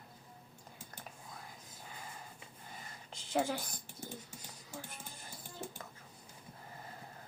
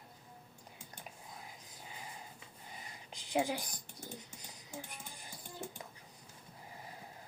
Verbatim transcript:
Через стіл.